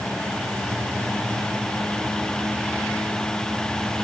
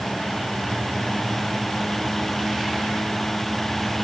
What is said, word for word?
(no speech)